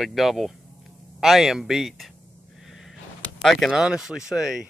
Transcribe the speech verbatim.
Big double. I am beat. I can honestly say